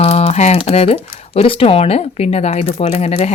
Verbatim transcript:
hang അതായത് ഒരു stone പിന്നെ അതാ ഇതുപോലെ ഇങ്ങനെ ഒരു